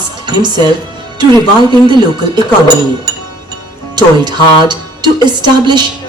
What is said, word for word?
himself to reviving the local economy, toiled hard to establish